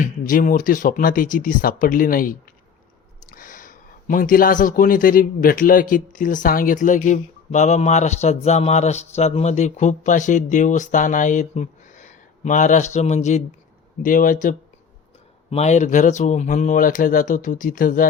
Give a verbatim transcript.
जी मूर्ती स्वप्नात यायची ती सापडली नाही. मग तिला असंच कोणीतरी भेटलं की तिला सांगितलं की बाबा महाराष्ट्रात जा, महाराष्ट्रामध्ये खूप असे देवस्थान आहेत, महाराष्ट्र म्हणजे देवाचं माहेर घरच म्हणून ओळखलं जातं, तू तिथं जा,